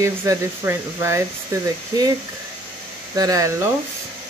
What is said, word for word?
Gives a different vibes to the cake that I love.